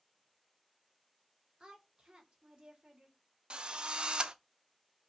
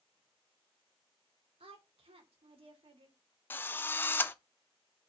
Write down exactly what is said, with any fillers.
I can't, my dear Frederick.